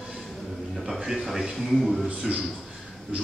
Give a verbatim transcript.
Il n'a pas pu être avec nous ce jour.